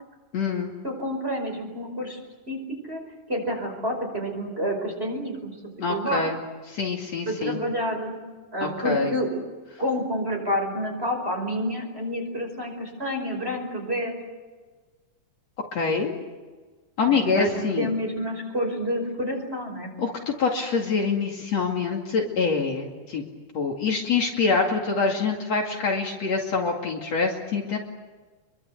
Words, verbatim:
Hum. Eu comprei mesmo com uma cor específica, que é terracota, que é mesmo eh, castanhinho, como se fosse aquele Ok, barro, sim, sim, para sim. trabalhar. Ah, Ok. porque, como comprei para a árvore de Natal, para a minha, a minha decoração é castanha, branca, bege. Ok. Oh, amiga, é Vai ter que ter assim. mesmo as cores de decoração, não é? O que tu podes fazer inicialmente é, tipo, ires-te inspirar, porque toda a gente vai buscar inspiração ao Pinterest e